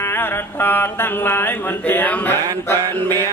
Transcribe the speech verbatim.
รัฐทั้งหลายมันเตรียมแผ่นเป็นเมีย